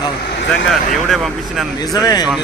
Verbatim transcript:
నిజంగా దేవుడే పంపించిన నిజమే.